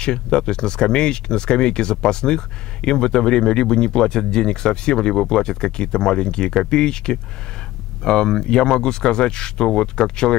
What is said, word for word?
да, то есть на скамеечке, на скамейке запасных. Им в это время либо не платят денег совсем, либо платят какие-то маленькие копеечки. Я могу сказать, что вот как человек,